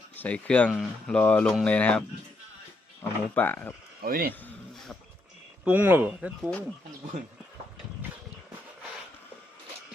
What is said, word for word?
ใส่เครื่องรอลงเลยนะครับเอาหมูป่าครับเอาไว้นี่ครับปรุงหรอท่านปรุง